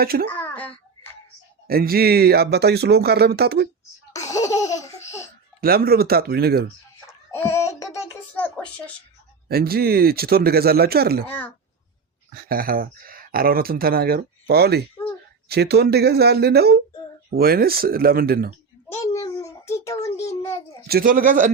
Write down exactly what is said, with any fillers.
ነው እንጂ አባታችሁ ስለሆንኩ አይደለም የምታጥቡኝ። ለምን ነው የምታጥቡኝ? ነገር እንጂ ቺቶ እንድገዛላችሁ አይደለም። ኧረ እውነቱን ተናገሩ ጳውሊ። ቺቶ እንድገዛልህ ነው ወይንስ ለምንድን ነው? ቺቶ ልገዛ